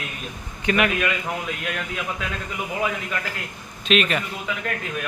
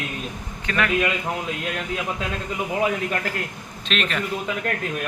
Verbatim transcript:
ਕਿੰਨਾ ਵਾਲੇ ਥਾਂ ਲਈ ਆ ਜਾਂਦੀ ਆਪਾਂ ਤਿੰਨ ਕਿਲੋ ਬੋਲਾ ਜਾਂਦੀ ਕੱਢ ਕੇ। ਠੀਕ ਹੈ, ਦੋ ਤਿੰਨ ਘੰਟੇ ਹੋਏ।